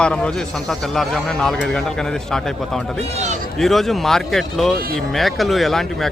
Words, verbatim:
వారం రోజు సంత తెల్లారుజామునే నాలుగైదు గంటలకు అనేది స్టార్ట్ అయిపోతూ ఉంటుంది. ఈరోజు మార్కెట్లో ఈ మేకలు ఎలాంటి మేకలు